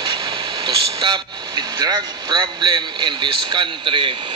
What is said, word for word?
to stop the drug problem in this country